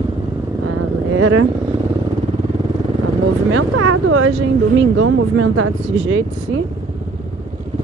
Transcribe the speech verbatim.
Galera, tá movimentado hoje, hein? Domingão movimentado desse jeito, sim.